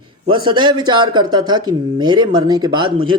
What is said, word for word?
वह सदैव विचार करता था कि मेरे मरने के बाद मुझे